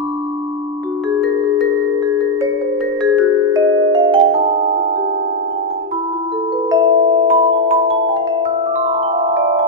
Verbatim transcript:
(no speech)